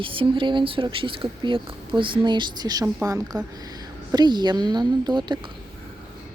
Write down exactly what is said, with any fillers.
вісім гривень сорок шість копійок по знижці шампанка. Приємна на дотик.